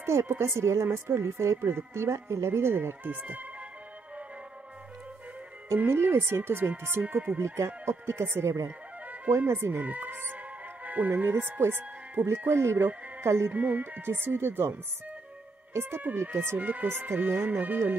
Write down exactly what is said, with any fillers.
Esta época sería la más prolífera y productiva en la vida del artista. En mil novecientos veinticinco publica Óptica Cerebral, Poemas Dinámicos. Un año después, publicó el libro Calidmund, Je suis de Dons. Esta publicación le costaría a Nahui